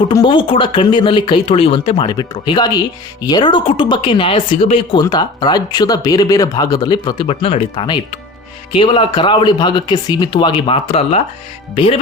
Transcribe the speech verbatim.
ಕುಟುಂಬವೂ ಕೂಡ ಕಣ್ಣೀರಿನಲ್ಲಿ ಕೈ ತೊಳೆಯುವಂತೆ ಮಾಡಿಬಿಟ್ರು. ಹೀಗಾಗಿ ಎರಡು ಕುಟುಂಬಕ್ಕೆ ನ್ಯಾಯ ಸಿಗಬೇಕು ಅಂತ ರಾಜ್ಯದ ಬೇರೆ ಬೇರೆ ಭಾಗದಲ್ಲಿ ಪ್ರತಿಭಟನೆ ನಡೀತಾನೆ ಇತ್ತು. ಕೇವಲ ಕರಾವಳಿ ಭಾಗಕ್ಕೆ ಸೀಮಿತವಾಗಿ ಮಾತ್ರ ಅಲ್ಲ, ಬೇರೆ